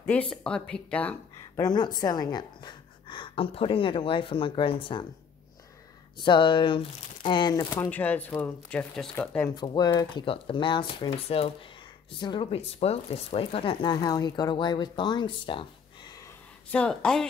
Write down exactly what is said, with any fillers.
This I picked up, but I'm not selling it. I'm putting it away for my grandson. So, and the ponchos, well, Jeff just got them for work. He got the mouse for himself. He's a little bit spoilt this week. I don't know how he got away with buying stuff. So, as